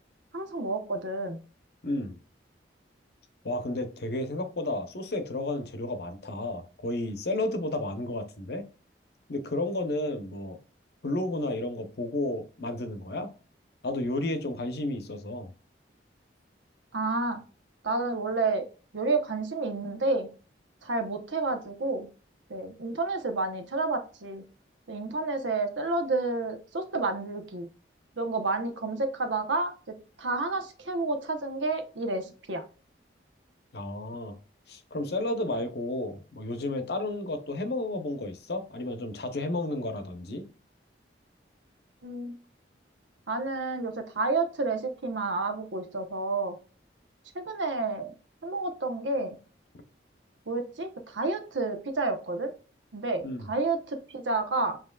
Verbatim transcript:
항상 먹었거든. 음. 와, 근데 되게 생각보다 소스에 들어가는 재료가 많다. 거의 샐러드보다 많은 것 같은데? 근데 그런 거는 뭐 블로그나 이런 거 보고 만드는 거야? 나도 요리에 좀 관심이 있어서. 아, 나는 원래 요리에 관심이 있는데 잘 못해가지고 네, 인터넷을 많이 찾아봤지. 네, 인터넷에 샐러드 소스 만들기 이런 거 많이 검색하다가 이제 다 하나씩 해보고 찾은 게 이 레시피야. 아, 그럼 샐러드 말고 뭐 요즘에 다른 것도 해 먹어본 거 있어? 아니면 좀 자주 해 먹는 거라든지? 음, 나는 요새 다이어트 레시피만 알아보고 있어서 최근에 해먹었던 게 뭐였지? 그 다이어트 피자였거든? 근데 음. 다이어트 피자가